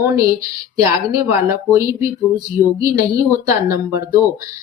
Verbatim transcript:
ने त्यागने वाला कोई भी पुरुष योगी नहीं होता। नंबर दो,